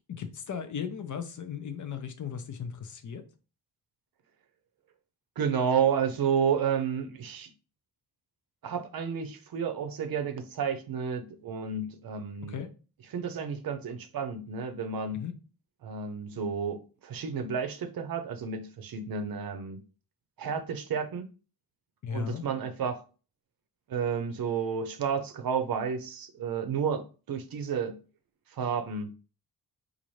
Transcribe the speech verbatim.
Gibt's da irgendwas in irgendeiner Richtung, was dich interessiert? Genau, also, ähm, ich habe eigentlich früher auch sehr gerne gezeichnet und, ähm, Okay. ich finde das eigentlich ganz entspannt, ne, wenn man, Mhm. ähm, so verschiedene Bleistifte hat, also mit verschiedenen, ähm, Härtestärken und dass Ja. man einfach, ähm, so schwarz, grau, weiß, äh, nur durch diese Farben